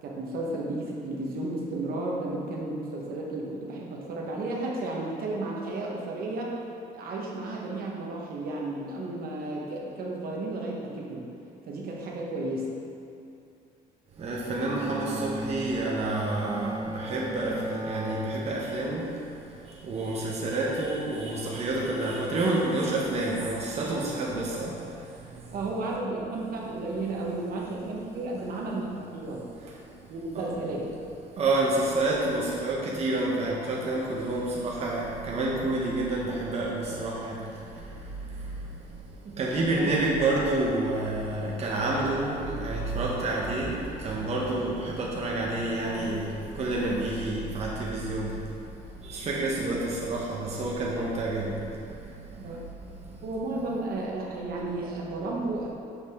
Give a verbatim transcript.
كان مسلسل بيجي في التلفزيون باستمرار، ده من كان المسلسلات اللي كنت بحب اتفرج عليها. هاتفي يعني بيتكلم عن حياه اسريه عايش معاها جميع المراحل، يعني من اول ما كانوا صغيرين لغايه ما كبروا، فدي كانت حاجه كويسه. الفنان محمد صبحي انا بحب يعني بحب افلامه ومسلسلاته ومسرحياته كلها، تقريبا ملوش افلام، مسلسلاته ومسرحيات بس. فهو عدد الافلام بتاعته قليله قوي، ما عادش افلام كتير، ده عمل مسرحيات ومسلسلات. اه المسلسلات ومسرحيات كتيره، مش عارف كلهم بصراحه، كمان كوميدي جدا بحبها بصراحه. كان ليه برنامج برضه كان عامله اتفرجت عليه، كان برضه بحب اتفرج عليه يعني كل ما بيجي على التلفزيون، مش فاكر اسمه دلوقتي الصراحه، بس هو كان ممتع جدا. هو معظم يعني برامجه